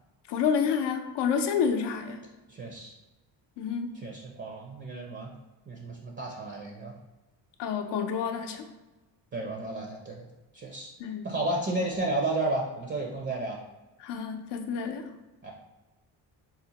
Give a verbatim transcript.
广州临海啊，广州下面就是海呀。确实，嗯哼。确实，广那个什么，那个什么什么大桥来着？那个，呃，广州澳大桥。对，广州大桥，对，确实。那嗯。好吧，今天就先聊到这儿吧，我们之后有空再聊。好，下次再聊。哎。